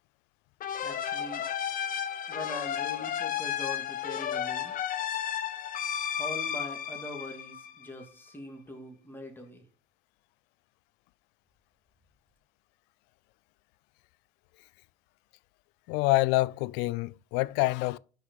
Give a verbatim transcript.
Actually, when I'm really focused on preparing a meal, all my other worries just seem to melt away. Oh, I love cooking. What kind of